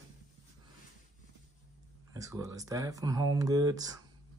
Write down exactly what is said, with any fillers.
as well as that from Home Goods.